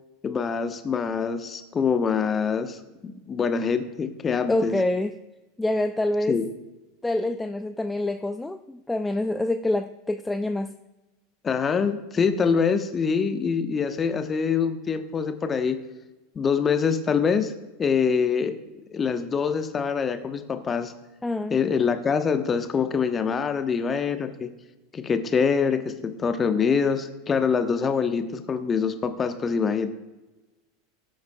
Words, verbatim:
más, más, como más buena gente que Ok, antes. ya tal vez Sí. el, el tenerse también lejos, ¿no? También es- hace que la, te extrañe más. Ajá, sí, tal vez, sí, y, y hace, hace un tiempo, hace por ahí, dos meses tal vez, eh, las dos estaban allá con mis papás Ah, en, en la casa, entonces como que me llamaron y bueno, que, que qué chévere, que estén todos reunidos. Claro, las dos abuelitas con mis dos papás, pues imagínate.